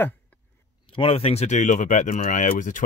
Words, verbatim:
One of the things I do love about the Mireo was the